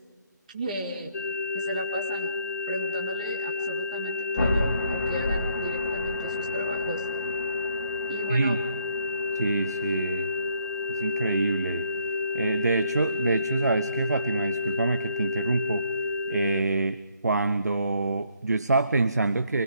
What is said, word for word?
que, que se la pasan preguntándole absolutamente todo o que hagan directamente sus trabajos. Y bueno, Sí, sí, sí, es increíble. Eh, de hecho, de hecho, ¿sabes qué, Fátima? Discúlpame que te interrumpo. Eh, cuando yo estaba pensando que